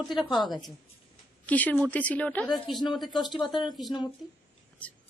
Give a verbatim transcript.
মূর্তিটা খাওয়া গেছে। কিসের মূর্তি ছিল ওটা? কৃষ্ণ মূর্তি, কষ্টি পাথরের কৃষ্ণ মূর্তি।